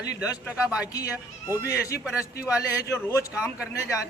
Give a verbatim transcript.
खाली दस टका बाकी है, वो भी ऐसी परिस्थिति वाले हैं जो रोज काम करने जाते